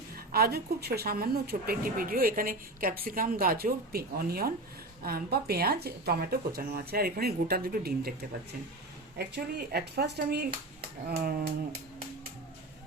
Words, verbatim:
আজও খুব সামান্য ছোট্ট একটি ভিডিও। এখানে ক্যাপসিকাম, গাজর, অনিয়ন বা পেঁয়াজ, টমেটো কোচানো আছে, আর এখানে গোটা দুটো ডিম দেখতে পাচ্ছেন। অ্যাকচুয়ালি অ্যাট ফার্স্ট আমি